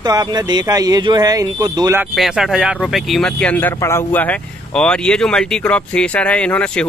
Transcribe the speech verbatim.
तो आपने देखा ये जो है इनको दो लाख पैंसठ हजार रुपए कीमत के अंदर पड़ा हुआ है। और ये जो मल्टी क्रॉप थ्रेशर है इन्होंने